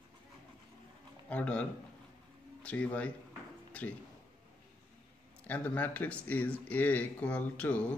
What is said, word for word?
order three by three, and the matrix is A equal to